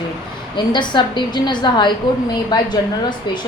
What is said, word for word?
In the subdivision as the High Court may by general or special